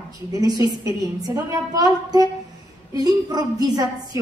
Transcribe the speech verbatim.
delle sue esperienze, dove a volte l'improvvisazione